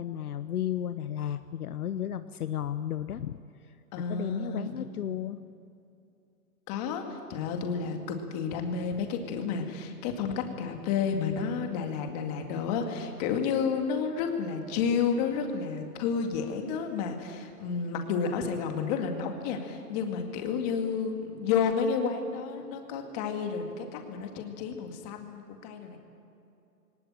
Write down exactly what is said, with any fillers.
nào view qua Đà Lạt ở giữa lòng Sài Gòn đồ đó, bạn có đi mấy quán đó À, chưa? có, trời ơi tôi là cực kỳ đam mê mấy cái kiểu mà cái phong cách cà phê mà nó Đà Lạt Đà Lạt đồ á, kiểu như nó rất là chill, nó rất là thư giãn á mà ừm, mặc dù là ở Sài Gòn mình rất là nóng nha, nhưng mà kiểu như vô mấy cái quán đó nó có cây rồi cái cách mà nó trang trí màu xanh của cây này